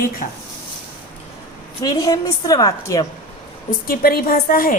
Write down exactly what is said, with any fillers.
देखा। फिर है मिश्र वाक्य, उसकी परिभाषा है